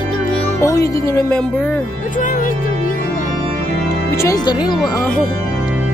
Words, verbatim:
The real one. Oh, you didn't remember? Which one was the real one? Which one is the real one? Oh.